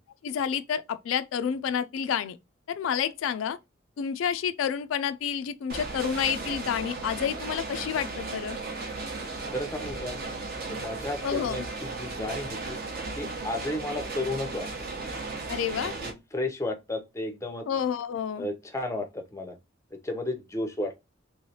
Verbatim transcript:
ची झाली तर आपल्या तरुणपणातील गाणी. तर मला एक सांगा, तुमच्या अशी तरुणपणातील जी तुमच्या तरुणाईतील गाणी आजही तुम्हाला कशी वाटतात बरं? खरं सांगू का? माझ्या हो, हो. तरुणाईची जी गाणी होती, ती आजही मला तरुणच वाटतात. अरे वाह! फ्रेश वाटतात ते एकदमच हो, हो, हो. अ, छान वाटतात मला. त्याच्यामध्ये जोश वाटतो.